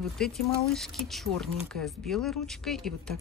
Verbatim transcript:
Вот эти малышки черненькая с белой ручкой и вот так